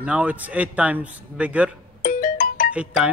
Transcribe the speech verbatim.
Now it's eight times bigger. Eight times.